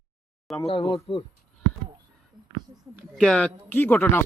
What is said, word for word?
কি ঘটনা?